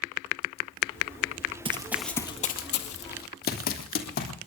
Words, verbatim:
(no speech)